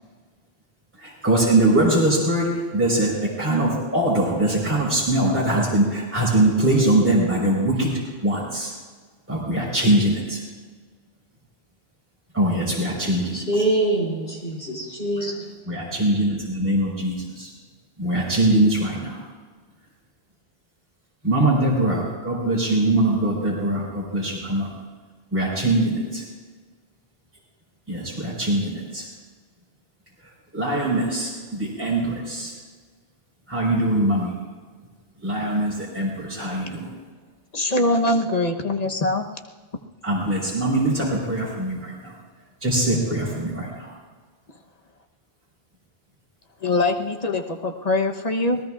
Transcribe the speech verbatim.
Because in the realms of the spirit, there's a, a kind of odor, there's a kind of smell that has been has been placed on them by the wicked ones. But we are changing it. Oh yes, we are changing it. Change, Jesus, Jesus. We are changing it in the name of Jesus. We are changing this right now. Mama Deborah, God bless you. Woman of God, Deborah, God bless you. Come on. We are changing it. Yes, we are changing it. Lioness, the Empress. How you doing, Mommy? Lioness, the Empress. How you doing? Sure, I'm great. And yourself? I'm blessed. Mommy, lift up a prayer for me right now. Just say a prayer for me right now. You'd like me to lift up a prayer for you?